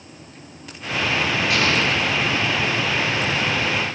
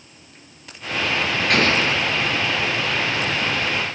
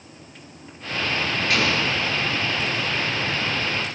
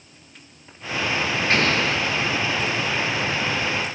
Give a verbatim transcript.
(no speech)